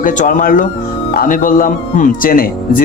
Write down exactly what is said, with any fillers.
ওকে চড় মারলো। আমি বললাম হুম চেনে।